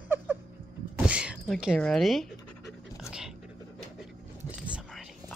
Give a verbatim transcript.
Okay, ready? Okay. I'm ready.